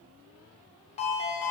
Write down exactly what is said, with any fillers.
(no speech)